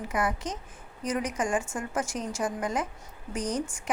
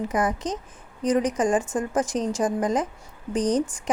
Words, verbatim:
ಹಾಕಿ ಈರುಳ್ಳಿ ಕಲರ್ ಸ್ವಲ್ಪ ಚೇಂಜ್ ಆದಮೇಲೆ ಬೀನ್ಸ್